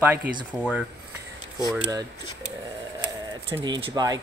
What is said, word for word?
Bike is for for the uh, twenty inch bike.